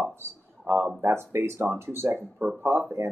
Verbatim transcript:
puffs. Um, that's based on two seconds per puff, and